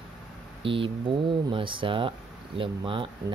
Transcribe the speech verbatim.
Ibu masak lemak